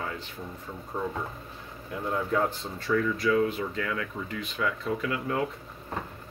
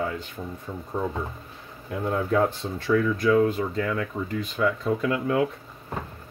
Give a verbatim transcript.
guys from, from Kroger. And then I've got some Trader Joe's organic reduced fat coconut milk.